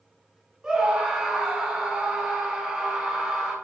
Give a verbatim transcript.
(no speech)